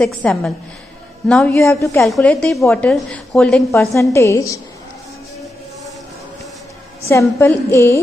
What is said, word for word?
six milliliters. Now you have to calculate the water holding percentage. Sample A